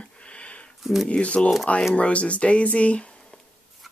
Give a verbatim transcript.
Use the little I Am Rose's daisy.